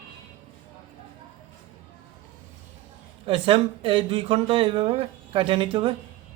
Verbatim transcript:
Same এই দুই খণ্ড এইভাবে কাটিয়ে নিতে হবে।